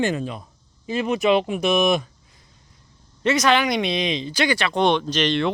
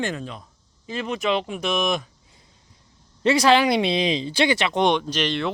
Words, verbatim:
면은요 일부 조금 더 여기 사장님이 이쪽에 자꾸 이제 요